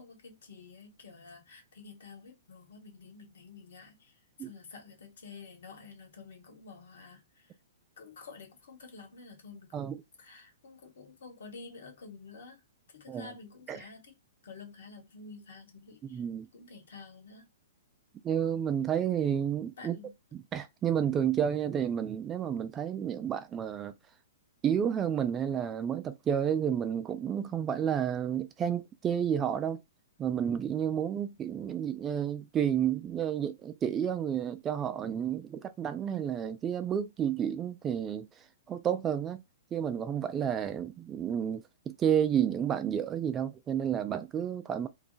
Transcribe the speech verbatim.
không có kiên trì ấy, kiểu là thấy người ta whip pro quá mình đến mình đánh mình ngại, xong là sợ người ta chê này nọ nên là thôi mình cũng bỏ à. Cũng hội đấy cũng không tốt lắm nên là thôi mình cũng, ừ. cũng, cũng, cũng không có đi nữa cùng nữa. Thế thật ừ. ra mình cũng khá là thích cầu lông, khá là vui, khá là thú vị, ừ. cũng thể thao nữa. Như mình thấy thì bạn... như mình thường chơi nha, thì mình nếu mà mình thấy những bạn mà yếu hơn mình hay là mới tập chơi ấy, thì mình cũng không phải là khen chê gì họ đâu, mà mình kiểu như muốn kiểu uh, truyền uh, chỉ cho người cho họ những cách đánh hay là cái bước di chuyển thì không tốt hơn á, chứ mình cũng không phải là um, chê gì những bạn dở gì đâu, cho nên là bạn cứ thoải mái